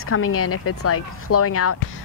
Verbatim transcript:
coming in, if it's like flowing out,